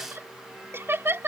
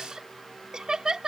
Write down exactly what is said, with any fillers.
(no speech)